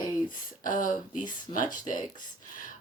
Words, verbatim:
of these smudge sticks